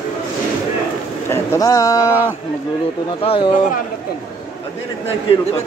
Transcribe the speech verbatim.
Ito na, magluluto na tayo. Adilig na yung kilo.